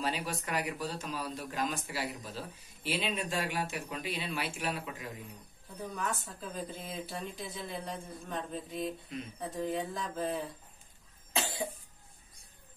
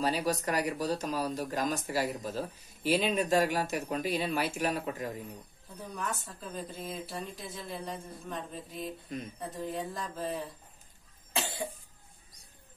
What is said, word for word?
ಮನೆಗೋಸ್ಕರ ಆಗಿರ್ಬೋದು, ತಮ್ಮ ಒಂದು ಗ್ರಾಮಸ್ಥರಿಗಾಗಿರ್ಬೋದು ಏನೇನ್ ನಿರ್ಧಾರಗಳನ್ನ ತೆಗೆದುಕೊಂಡು ಏನೇನ್ ಮಾಹಿತಿಗಳನ್ನ ಕೊಟ್ರಿ ಅವ್ರಿಗೆ ನೀವು? ಅದು ಮಾಸ್ಕ್ ಹಾಕೋಬೇಕ್ರಿ, ಸ್ಯಾನಿಟೈಸರ್ ಎಲ್ಲ ಮಾಡ್ಬೇಕ್ರಿ, ಅದು ಎಲ್ಲಾ